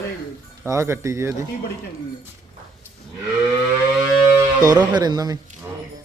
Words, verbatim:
ਆਹ ਕੱਟੀ ਜੀ ਇਹਦੀ ਬੜੀ ਚੰਗੀ ਹੈ। ਤੋਰੋ ਫਿਰ ਇਹਨਾਂ ਵੀ